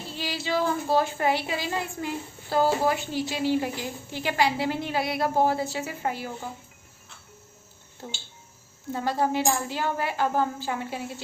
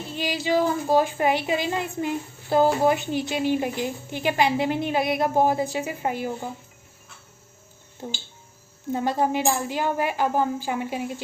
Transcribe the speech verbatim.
ये जो हम गोश्त फ्राई करें ना इसमें, तो गोश्त नीचे नहीं लगे, ठीक है, पैंदे में नहीं लगेगा, बहुत अच्छे से फ्राई होगा। तो नमक हमने डाल दिया हुआ है, अब हम शामिल करेंगे